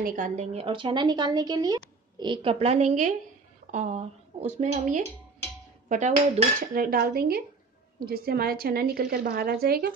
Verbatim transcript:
निकाल लेंगे। और छेना निकालने के लिए एक कपड़ा लेंगे और उसमें हम ये फटा हुआ दूध डाल देंगे, जिससे हमारा छेना निकल कर बाहर आ जाएगा।